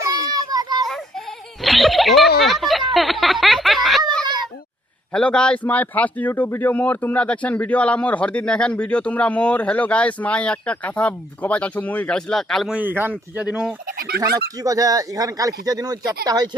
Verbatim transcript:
hello guys my first YouTube video मोर तुम्हारा देखছেন video আলা মোর হরদিন দেখেন ভিডিও তোমরা মোর हेलो गाइस মাই একটা কথা কবা চাচ্ছু মুই গাইছলা কাল মুই ইখান খিচে দিনু ইখান কি কছে ইখান কাল খিচে দিনু চাপটা হইছে